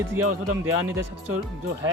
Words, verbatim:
उसमें तो हम ध्यान नहीं दे सकते, जो है